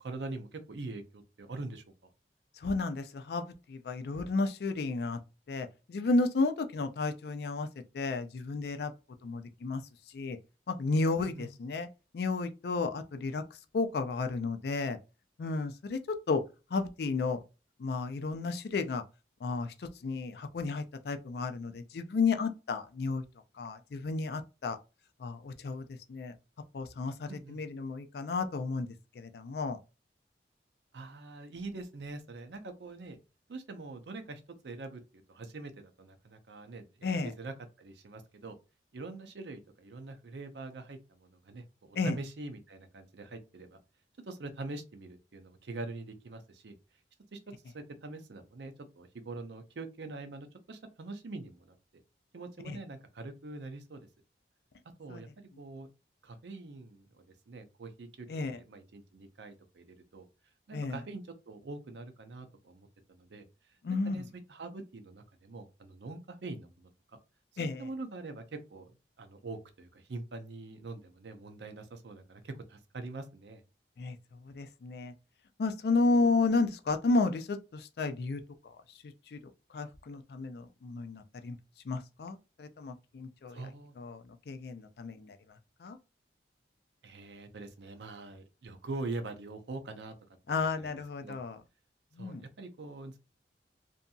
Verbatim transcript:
体にも結構いい影響ってあるんでしょうか？そうなんです。ハーブティーはいろいろな種類があって、自分のその時の体調に合わせて自分で選ぶこともできますし、まあ、匂いうん。ですね。匂いと、あとリラックス効果があるので、うん、それちょっとハーブティーの、まあ、いろんな種類が、まあ、一つに箱に入ったタイプがあるので、自分に合った匂いとか、自分に合った、あ、お茶をですね、葉っぱを探されてうんうん。みるのもいいかなと思うんですけれども。ああ、いいですね、それ。なんかこうね、どうしてもどれか一つ選ぶっていうと初めてだとなかなかね、選びええ、づらかったりしますけど、いろんな種類とかいろんなフレーバーが入ったものがね、こうええ、お試しみたいな感じで入ってれば、ちょっとそれ試してみるっていうのも気軽にできますし、一つ一ええ、つそうやって試すのもね、ちょっと日頃の休憩の合間のちょっとした楽しみにもなって、気持ちもね、ええ、なんか軽くなりそうです。あと、やっぱそうですね。りこう、カフェインをですね、コーヒー休憩で、ええ、まあ、いちにちにかいとか入れると、ま、やっぱカフェインええ、ちょっと多くなるかなとか思ってたので、なんかね、うん、そういったハーブティーの中でも、あの、ノンカフェインのものとか、そういったもええ、のがあれば結構、あの、多くというか頻繁に飲んでもね、問題なさそうだから結構助かりますね。ええ、そうですね。まあ、その、なんですか、頭をリセットしたい理由とかは、集中力回復のためのものになったりしますか？それとも緊張や疲そう労の軽減のためになりますか？えーとですね、まあ、欲を言えば両方かなとかって思っああ、ちゃうんなるほですけど、ど。うそう、やん。っぱりこう